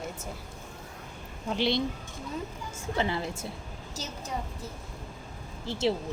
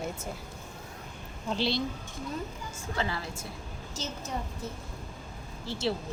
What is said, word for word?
છે હરલીન શું બનાવે છે ટીપ ટોપ ઈ કેવું